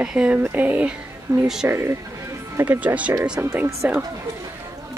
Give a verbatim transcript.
him a new shirt or like a dress shirt or something, so